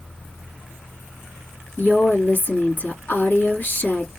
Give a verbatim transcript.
You're listening to Audio Shed